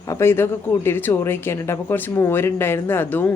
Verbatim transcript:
അപ്പോൾ ഇതൊക്കെ കൂട്ടിയിട്ട് ചോറ് കഴിക്കാനുണ്ട്. അപ്പോൾ കുറച്ച് മോരുണ്ടായിരുന്നു, അതും